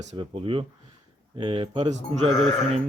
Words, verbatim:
sebep oluyor. E, parazit mücadelesi önemli.